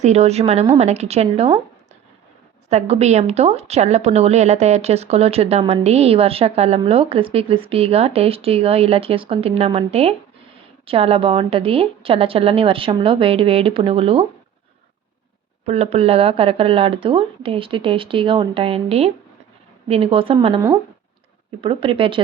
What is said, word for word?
ఈరోజు మనము మన కిచెన్లో సగ్గుబియ్యంతో చల్ల పునుగులు ఎలా తయారు చేసుకోవాలో చూద్దామండి. ఈ వర్షాకాలంలో క్రిస్పీ క్రిస్పీగా టేస్టీగా ఇలా చేసుకొని తిన్నామంటే చాలా బాగుంటుంది. చల్ల చల్లని వర్షంలో వేడి వేడి పునుగులు పుల్ల పుల్లగా కరకరలాడుతూ టేస్టీ టేస్టీగా ఉంటాయండి. దీనికోసం మనము ఇప్పుడు ప్రిపేర్